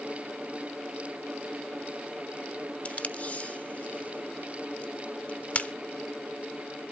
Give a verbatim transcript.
(no speech)